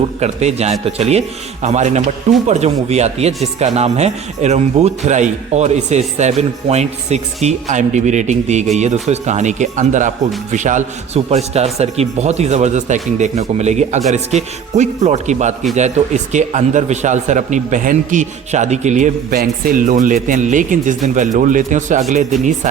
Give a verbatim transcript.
करते जाएं। तो चलिए हमारे नंबर टू पर जो मूवी आती है जिसका नाम है इरम्बुथिराई और इसे सेवन पॉइंट सिक्स की आईएमडीबी रेटिंग दी गई है। दोस्तों इस कहानी के अंदर आपको विशाल सुपरस्टार सर की बहुत ही ज़बरदस्त एक्टिंग देखने को मिलेगी। अगर इसके क्विक प्लॉट की बात की जाए तो इसके अंदर विशाल सर अपनी बहन की शादी के लिए बैंक से लोन लेते हैं, लेकिन जिस दिन वह लोन लेते हैं उससे अगले दिन ही